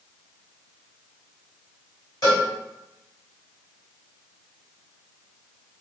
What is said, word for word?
(no speech)